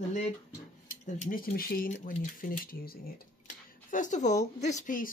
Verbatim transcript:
the lid, the knitting machine, when you've finished using it. First of all, this piece